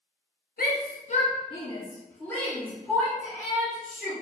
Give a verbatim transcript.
Mister Penis, please point and shoot.